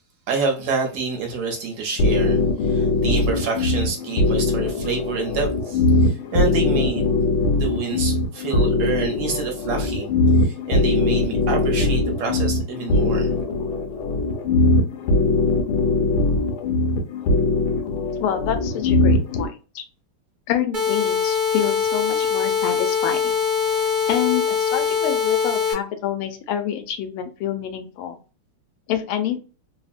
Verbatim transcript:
I have nothing interesting to share. The imperfections gave my story flavor and depth, and they made the wins feel earned instead of lucky, and they made me appreciate the process even more. Well, that's such a great point. Earned wins feel so much more satisfying. And starting with little capital makes every achievement feel meaningful. If any